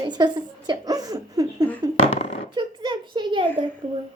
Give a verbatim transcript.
Çalışacağım. Çok güzel bir şey geldi aklıma.